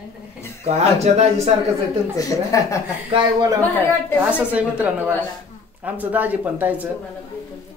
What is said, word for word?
काय आजच्या दाजी सारखंच आहे तुमचं तर काय बोलावं. असंच आहे मित्रांनो, आमचं दाजी पण ताईचं